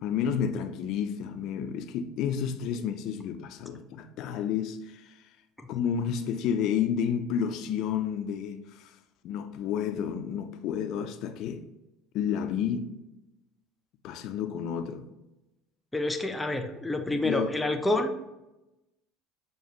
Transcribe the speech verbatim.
al menos me tranquiliza. Me- es que estos tres meses lo he pasado fatales, como una especie de, de implosión de no puedo, no puedo, hasta que la vi paseando con otro. Pero es que, a ver, lo primero, el Yo, alcohol